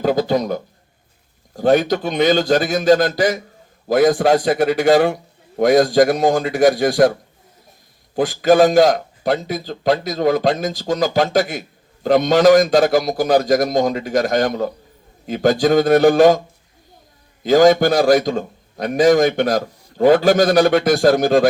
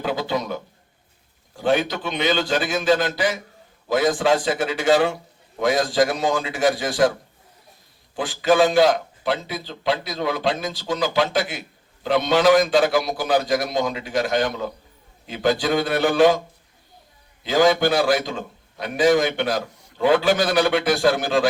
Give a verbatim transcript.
ప్రభుత్వంలో రైతుకు మేలు జరిగింది అని అంటే వైఎస్ రాజశేఖర రెడ్డి గారు, వైఎస్ జగన్మోహన్ రెడ్డి గారు చేశారు. పుష్కలంగా పండించు పండించు వాళ్ళు పండించుకున్న పంటకి బ్రహ్మాండమైన ధరకు అమ్ముకున్నారు జగన్మోహన్ రెడ్డి గారి హయాంలో. ఈ పద్దెనిమిది నెలల్లో ఏమైపోయినారు రైతులు? అన్యాయం అయిపోయినారు. రోడ్ల మీద నిలబెట్టేశారు మీరు.